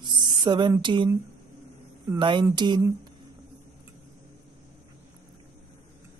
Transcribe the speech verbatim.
seventeen, nineteen,